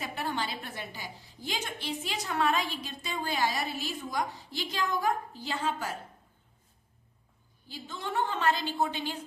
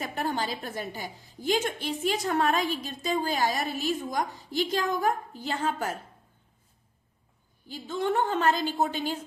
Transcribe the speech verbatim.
Receptor हमारे present है। ये जो ए सी एच हमारा ये गिरते हुए आया, रिलीज हुआ, ये क्या होगा यहाँ पर, ये दोनों हमारे निकोटिनियस